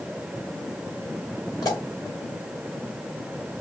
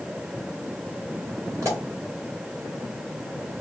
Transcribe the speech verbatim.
(no speech)